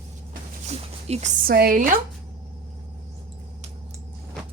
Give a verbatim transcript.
ікс ель.